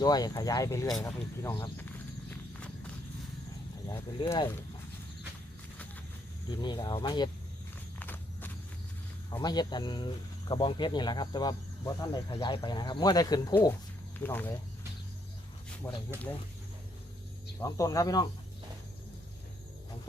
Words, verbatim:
ย่อยขยายไปเรื่อยครับพี่น้องครับขยายไปเรื่อยดินนี่ก็เอามาเฮ็ดเอามาเฮ็ดอันกระบองเพชรนี่แหละครับแต่ว่าบ่ท่านได้ขยายไปนะครับเมื่อได้ขึ้นผู้พี่น้องเลยบ่ได้เฮ็ดเลยสองต้นครับพี่น้อง